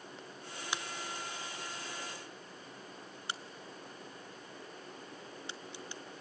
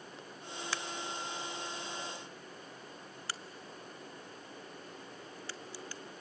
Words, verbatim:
(no speech)